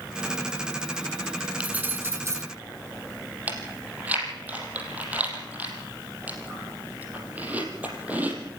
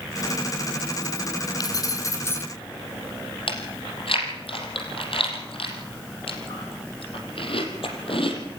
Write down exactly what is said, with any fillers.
(no speech)